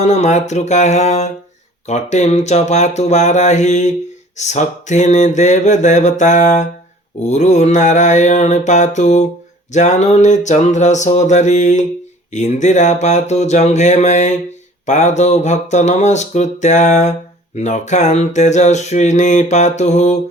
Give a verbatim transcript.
मातृकाः कटिं च पातु वाराही शक्तिनी देव देवता उरु नारायण पातु जाननी चंद्र सोदरी इंदिरा पातु जंघे में पादौ भक्त नमस्कृत्या नखां तेजस्विनी पातु